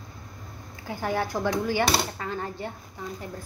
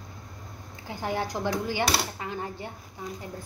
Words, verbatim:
Oke, saya coba dulu ya, pakai tangan aja, tangan saya bersih.